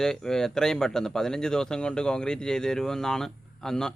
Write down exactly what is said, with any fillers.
എത്രയും പെട്ടെന്ന് പതിനഞ്ച് ദിവസം കൊണ്ട് കോൺക്രീറ്റ് ചെയ്തു തരുമെന്നാണ് അന്ന്